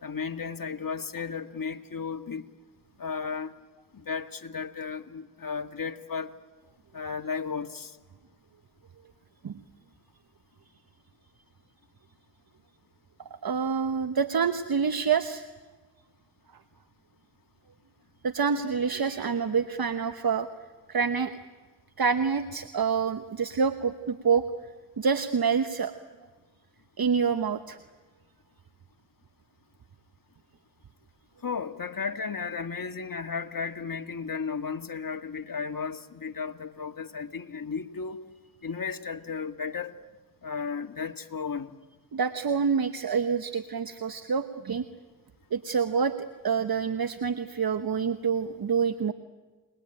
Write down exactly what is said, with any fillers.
The maintenance it was say that make you big uh, batch that uh, uh, great for uh, live horse. Uh, that sounds delicious. That sounds delicious. I'm a big fan of uh, carne- carnates. Uh, the slow cooked pork just melts uh, in your mouth. Oh, the curtain are amazing. I have tried to making them once. I have to bit. I was bit of the progress. I think I need to invest at the better uh, Dutch oven. Dutch oven makes a huge difference for slow cooking. It's uh, worth uh, the investment if you're going to do it more.